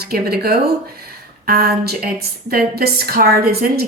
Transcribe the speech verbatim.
give it a go. And it's the this card is indicated